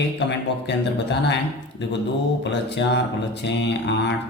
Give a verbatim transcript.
Comment box के अंदर बताना है। देखो दो प्लस चार प्लस छः आठ